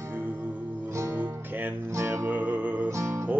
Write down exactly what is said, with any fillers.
You can never